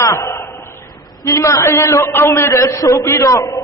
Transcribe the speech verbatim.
ညီမအရင်လိုအောင်မေတဲ့ဆိုပြီးတော့